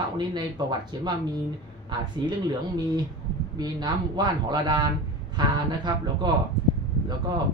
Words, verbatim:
วันนี้ในประวัติเขียนว่ามีสีเหลืองๆมีมีน้ำว่านหอระดานทานนะครับแล้วก็แล้วก็